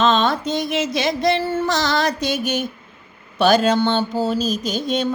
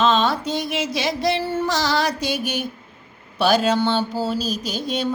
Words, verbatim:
ಮಾತೆಗೆ ಜಗನ್ಮಾತೆಗೆ ಪರಮ ಪುನೀತೆಗೆ